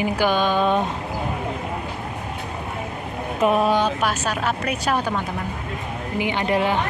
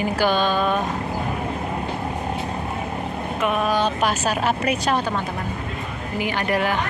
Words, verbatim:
ke ke pasar Aplecau teman-teman. Ini adalah